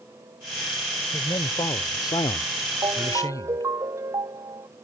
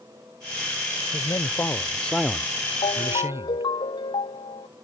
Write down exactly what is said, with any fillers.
His men follow, silent and ashamed.